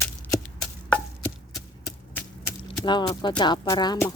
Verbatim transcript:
เราก็จะเอาปลาร้ามา